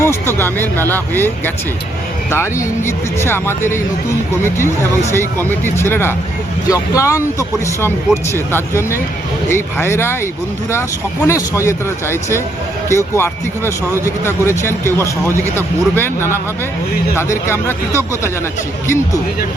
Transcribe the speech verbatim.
সমস্ত গ্রামের মেলা হয়ে গেছে, তারই ইঙ্গিত দিচ্ছে আমাদের এই নতুন কমিটি এবং সেই কমিটির ছেলেরা যে অক্লান্ত পরিশ্রম করছে। তার জন্যে এই ভাইয়েরা, এই বন্ধুরা সকলের সহযোগিতা চাইছে। কেউ কেউ আর্থিকভাবে সহযোগিতা করেছেন, কেউ বা সহযোগিতা করবেন নানাভাবে, তাদেরকে আমরা কৃতজ্ঞতা জানাচ্ছি। কিন্তু